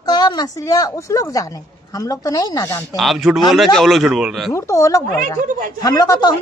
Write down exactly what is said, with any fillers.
का मसला उस लोग जाने, हम लोग तो नहीं ना जानते। आप झूठ बोल रहे हैं क्या वो लोग झूठ बोल रहे हैं? झूठ तो वो लोग बोल रहे हैं, हम लोग का तो